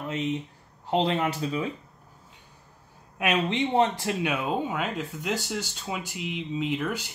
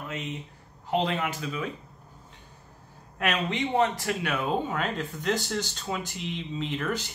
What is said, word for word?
holding onto the buoy. And we want to know, right, if this is twenty meters